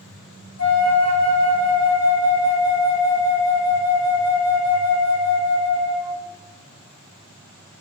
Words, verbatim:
(no speech)